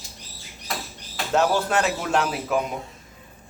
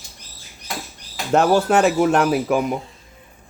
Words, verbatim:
That was not a good landing combo.